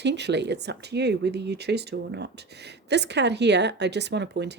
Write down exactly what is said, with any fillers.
potentially it's up to you whether you choose to or not. This card here, I just want to point